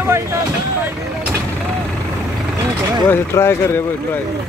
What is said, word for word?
try कर रहे भाई ट्राई